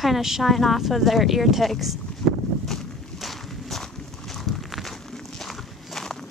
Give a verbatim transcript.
kind of shine off of their ear tags.